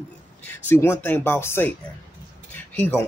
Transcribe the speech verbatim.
See, one thing about Satan, he gonna